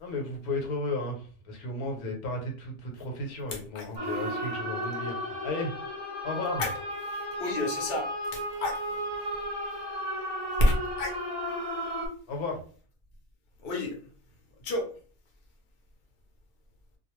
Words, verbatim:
Non, mais vous pouvez être heureux, hein, parce qu'au moins vous n'avez pas raté toute votre profession avec moi, hein, vous avez reçu quelque chose à vous dire. Allez, au revoir. Oui, euh, c'est ça. Au revoir. Oui, ciao.